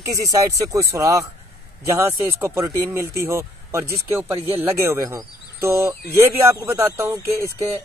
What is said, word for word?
किसी साइड से कोई सुराख जहां से इसको प्रोटीन मिलती हो और जिसके ऊपर ये लगे हुए हों। तो ये भी आपको बताता हूँ कि इसके